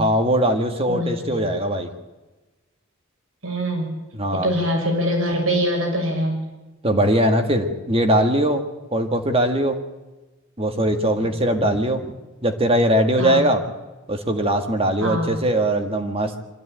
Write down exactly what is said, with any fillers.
हाँ वो डालियो, उससे और टेस्टी हो जाएगा भाई। हम्म। ये तो हाँ। है, फिर मेरे घर पे ये वाला तो है। तो बढ़िया है ना फिर। ये डाल लियो, कोल्ड कॉफ़ी डाल लियो, वो सॉरी चॉकलेट सिरप डाल लियो। जब तेरा ये रेडी हो जाएगा हाँ। उसको गिलास में डालियो अच्छे हाँ। से और एकदम मस्त।